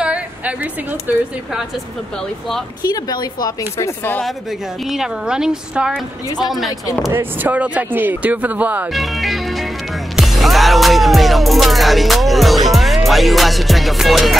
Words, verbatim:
Start every single Thursday practice with a belly flop. Key to belly flopping, it's first of all, I have a big head. You need to have a running start. It's all mental. Like, it's total technique. Do it for the vlog. You gotta wait to make them boys, I be loaded. Why you watching drinking forties?